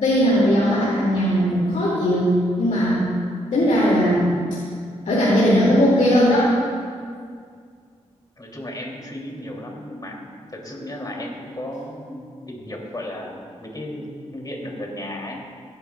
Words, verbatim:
Tuy là mình lo hàng ngày mình cũng khó chịu, nhưng mà tính ra là ở gần gia đình nó cũng OK hơn đó. Nói chung là em suy nghĩ nhiều lắm, nhưng mà thật sự nhá là em cũng có tìm hiểu, gọi là, mấy cái thư viện ở gần nhà ấy.